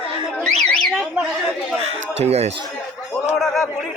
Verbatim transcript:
ঠিক আছে।